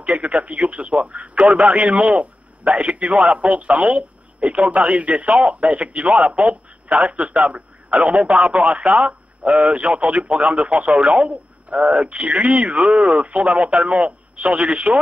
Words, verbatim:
quelques cas de figure que ce soit. Quand le baril monte, bah, effectivement à la pompe ça monte, et quand le baril descend, bah, effectivement à la pompe ça reste stable. Alors bon, par rapport à ça, euh, j'ai entendu le programme de François Hollande, euh, qui lui veut fondamentalement changer les choses.